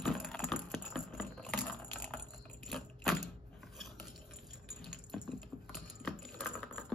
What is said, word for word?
(no speech)